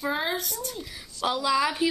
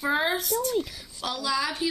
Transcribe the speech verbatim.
first, a lot of people